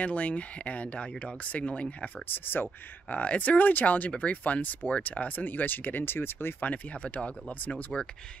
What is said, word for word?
handling and uh, your dog's signaling efforts. So uh, it's a really challenging but very fun sport, uh, something that you guys should get into. It's really fun if you have a dog that loves nose work